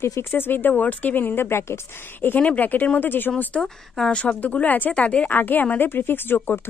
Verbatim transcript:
Prefixes with the words given in the brackets. এখানে ব্র্যাকেটের মধ্যে যে সমস্ত শব্দগুলো আছে তাদের আগে আমাদের প্রিফিক্স যোগ করতে